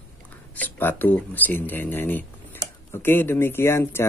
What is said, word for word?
sepatu mesin jahitnya ini. Oke, demikian cara